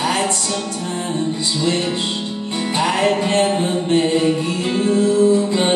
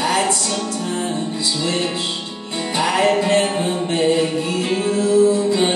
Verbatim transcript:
I'd sometimes wished I'd never met you.